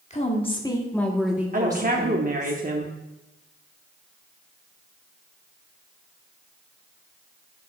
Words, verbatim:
Come, speak, my worthy I don't care who marries him.